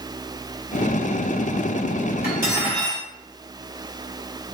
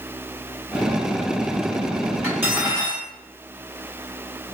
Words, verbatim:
(no speech)